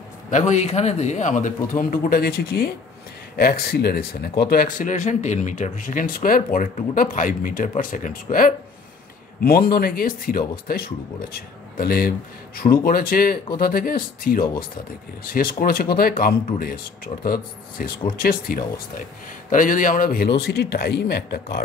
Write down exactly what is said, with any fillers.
দেখো এইখানে দিয়ে আমাদের প্রথম টুকুটা গেছে কি অ্যাক্সিলারেশনে, কত acceleration ten metre per second square, পরের টুকুটা five metre per second square, মন্দনে গিয়ে স্থির অবস্থায় শুরু করেছে। তাহলে শুরু করেছে কোথা থেকে? স্থির অবস্থা থেকে। শেষ করেছে কোথায়? কাম টু রেস্ট, অর্থাৎ শেষ করছে স্থির অবস্থায়। তাহলে যদি আমরা ভেলোসিটি টাইম একটা কার্ভ